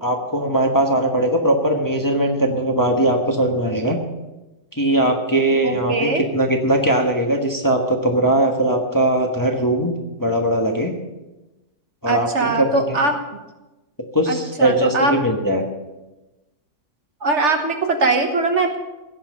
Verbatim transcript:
आपको हमारे पास आना पड़ेगा, प्रॉपर मेजरमेंट करने के बाद ही आपको समझ में आएगा कि आपके यहाँ पे ओके। कितना कितना क्या लगेगा, जिससे आपका कमरा या फिर आपका घर रूम बड़ा बड़ा लगे और अच्छा, आपको तो कंफर्टेबल आप सब कुछ अच्छा तो एडजस्ट भी आप मिल जाए। और आप मेरे को बताइए थोड़ा, मैं